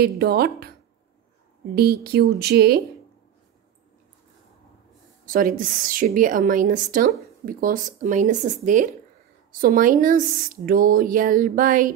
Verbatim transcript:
dot dqj, sorry, this should be a minus term because minus is there. So minus dou L by